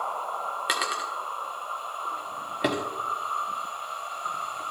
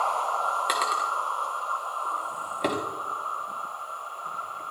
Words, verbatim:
(no speech)